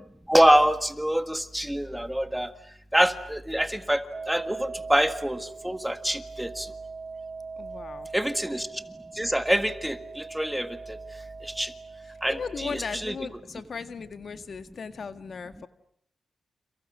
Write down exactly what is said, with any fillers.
go out, you know, just chilling and all that. That's I think if I and even to buy phones, phones are cheap there too. Wow. Everything is cheap. These are everything, literally everything is cheap, You and know the the one that's especially the even surprising me the most is ten thousand naira for.